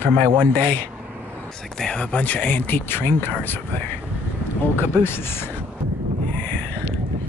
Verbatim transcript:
for my one day. Looks like they have a bunch of antique train cars over there. Old cabooses.